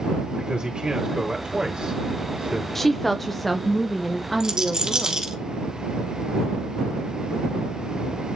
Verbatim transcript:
because he can't go at twice. To she felt herself moving in an unreal world.